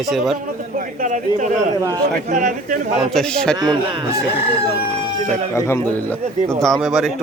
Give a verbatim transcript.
এবার পঞ্চাশ ষাট মন হয়েছে, আলহামদুলিল্লাহ। তো দাম এবার একটু